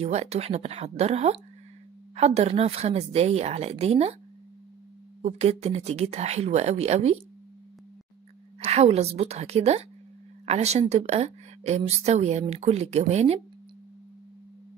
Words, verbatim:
وقت واحنا بنحضرها. حضرناها في خمس دقايق على ايدينا وبجد نتيجتها حلوة قوي قوي. هحاول اظبطها كده علشان تبقى مستوية من كل الجوانب.